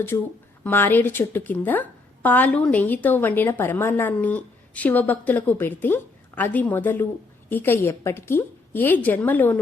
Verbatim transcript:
రోజు మారేడు చెట్టు కింద పాలు నెయ్యితో వండిన పరమాన్నాన్ని శివభక్తులకు పెడితే అది మొదలు ఇక ఎప్పటికీ ఏ జన్మలోనూ